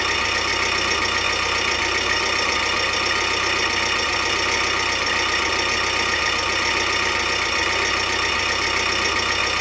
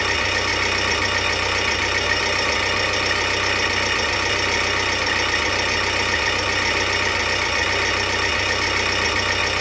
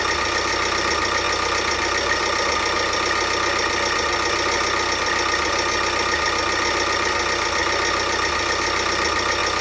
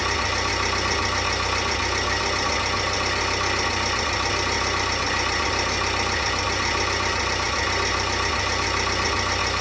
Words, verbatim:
(no speech)